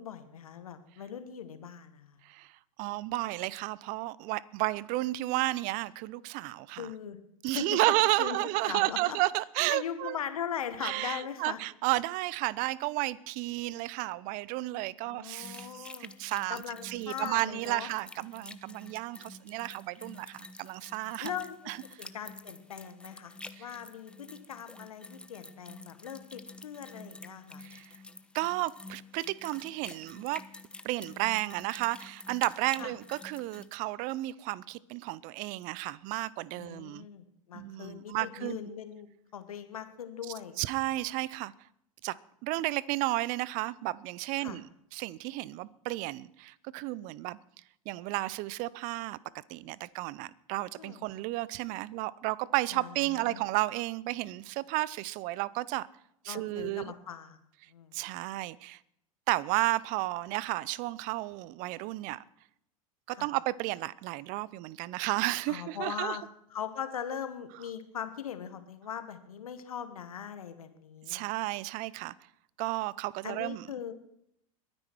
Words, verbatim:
บ่อยไหมคะ? แบบวัยรุ่นที่อยู่ในบ้านอะค่ะ อ๋อ บ่อยเลยค่ะ เพราะวัย วัยรุ่นที่ว่าเนี้ย คือลูกสาวคคื่ะ อ คือลูกสาว อายุประมาณเท่าไร ถามได้ไหมคอะ ะ? อ๋อ ได้ค่ะ ได้ ก็วัยทีนเลยค่ะ วัยรุ่นเลยก็ อ๋อ ส สิบสาม กำลสัิบสี่ ซ่าประมาณนี้แหลเลยเนาะ ะค่ะ กำลัง กำลังย่างเข้า ส เนี่ยแหละค่ะ วัยรุ่นแหละค่ะ กำลังซ่า เริ่ม เห็นการเปลี่ยนแปลงไหมคะ? ว่ามีพฤติกรรมอะไรที่เปลี่ยนแปลง แบบเริ่มติดเพื่อน อะไรอย่างเงี้ยอะค่ะ ก็ พ พฤติกรรมที่เห็นว่าเปลี่ยนแปลงอะนะคะ อันดับแรกคเ่ลย ะ ก็คือเขาเริ่มมีความคิดเป็นของตัวเองอะค่ะ มากกว่าเดอืิม ม มากขึ้น มีจมุากขดยึ้น นเป็นของตัวเองมากขึ้นด้วย ใช่ ใช่ค่ะ จากเรื่องเล็ก ๆ น้อย ๆ เลยนะคะ แบบอย่างเช่น ค่ะ สิ่งที่เห็นว่าเปลี่ยน ก็คือเหมือนแบบ อย่างเวลาซื้อเสื้อผ้าปกติเนี่ย แต่ก่อนน่ะเราจะเป็นคอืม นเลือก ใช่ไหม เรา เราก็ไปชอปปิงอะไรขอา องเราเอง ไปเห็นเสื้อผ้าสวย ๆ เราก็จะก็ซื้อ ซื้อกลับมาฝาก อืม ใช่ แต่ว่าพอเนี่ยค่ะ ช่วงเข้าวัยรุ่นเนี่ย ก็คต่้องเอาไปะ เปลี่ยนหลาย หลายรอบอยู่เหมือนกันนะคะ อ๋อ เพราะว่าเขาก็จะเริ่มมีความคิดเห็นเป็นของตัวเองว่า แบบนี้ไม่ชอบนะ อะไรแบบนี้ ใช่ ใช่ค่ะ ก็เขาก็อจัะนเรนีิ่้ม คือ